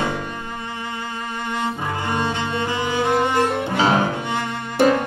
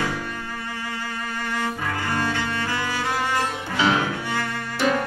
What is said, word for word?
(no speech)